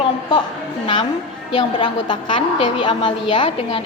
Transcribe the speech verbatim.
Kelompok enam yang beranggotakan Dewi Amalia dengan